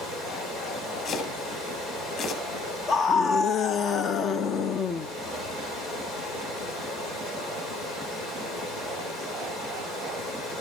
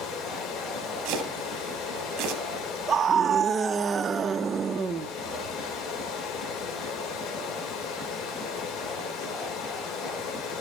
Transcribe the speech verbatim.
(no speech)